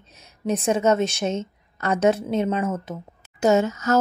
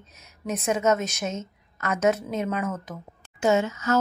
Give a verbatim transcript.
निसर्गाविषयी आदर निर्माण होतो. तर हा